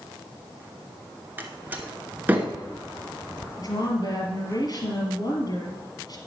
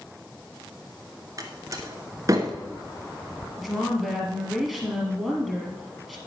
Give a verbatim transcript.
Drawn by admiration and wonder,